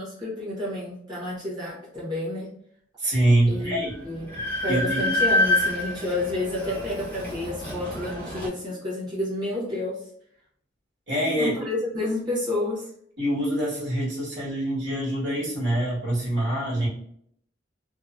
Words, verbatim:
Nosso grupinho também tá no WhatsApp também, né? Sim, é, E faz eu bastante tenho. anos, assim, a gente às vezes até pega pra ver as fotos antigas, assim, as coisas antigas. Meu Deus, É, não é, parece as mesmas pessoas. e o uso dessas redes sociais hoje em dia ajuda isso, né? Aproximar a gente.